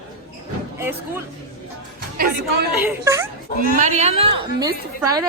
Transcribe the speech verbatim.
School. Mariana missed Friday.